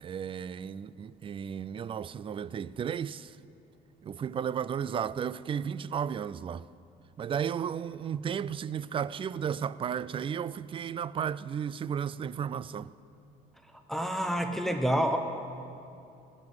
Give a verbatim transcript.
é, em, em mil novecentos e noventa e três, eu fui para Elevadores Aço. Daí eu fiquei vinte e nove anos lá. Mas daí eu, um, um tempo significativo dessa parte aí, eu fiquei na parte de segurança da informação. Ah, que legal.